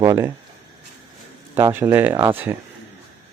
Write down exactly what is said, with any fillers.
বলে তা আসলে আছে।